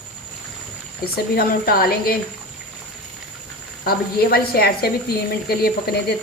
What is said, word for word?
इसे भी हम उल्टा लेंगे। अब ये वाली साइड से भी तीन मिनट के लिए पकने देते